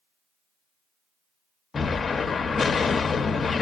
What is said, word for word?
(no speech)